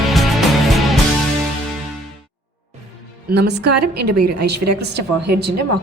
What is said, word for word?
നമസ്കാരം, എൻ്റെ പേര് ഐശ്വര്യ ക്രിസ്റ്റഫർ. ഹെഡ്ജിൻ്റെ